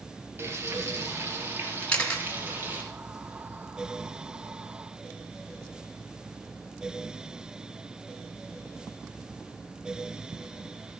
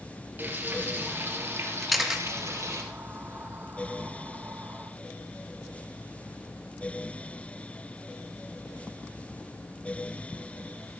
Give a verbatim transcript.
(no speech)